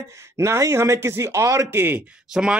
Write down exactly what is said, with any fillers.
ना ही हमें किसी और के समान